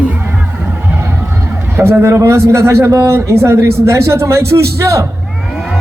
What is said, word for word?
감사합니다. 여러분 반갑습니다. 다시 한번 인사드리겠습니다. 날씨가 좀 많이 추우시죠?